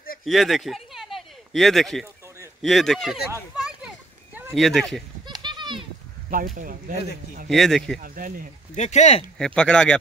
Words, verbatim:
ये देखिए, ये देखिए, ये देखिए, ये देखिए, ये देखिए, देखे पकड़ा गया।